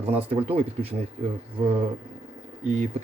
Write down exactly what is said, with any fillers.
дванадцятивольтовий підключений в і